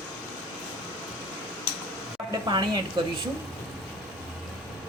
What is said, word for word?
આપણે પાણી એડ કરીશું.